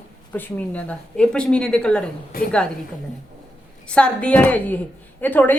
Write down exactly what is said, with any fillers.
ਪਸ਼ਮੀਨੇ ਦਾ, ਇਹ ਪਸ਼ਮੀਨੇ ਦੇ ਕਲਰ ਹੈ ਜੀ, ਇਹ ਗਾਜਰੀ ਕਲਰ ਹੈ, ਸਰਦੀ ਵਾਲੇ ਹੈ ਜੀ। ਇਹ ਇਹ ਥੋੜੇ